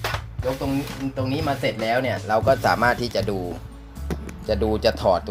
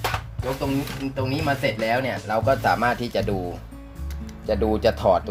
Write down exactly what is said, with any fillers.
ยกตรงตรงนี้มาเสร็จแล้วเนี่ยเราก็สามารถที่จะดูจะดูจะถอด